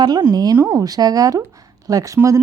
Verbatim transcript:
నేను ఉషా గారు లక్ష్మీ